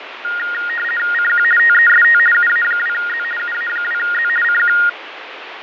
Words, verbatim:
(no speech)